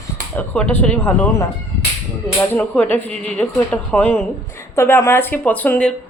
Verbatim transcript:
খুব একটা শরীর ভালোও না, যার জন্য খুব একটা ভিডিও খুব একটা হয়নি। তবে আমার আজকে পছন্দের